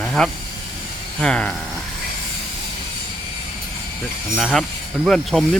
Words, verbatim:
นะครับนะครับเพื่อนๆชมนี่